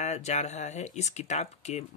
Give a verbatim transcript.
जा रहा है। इस किताब के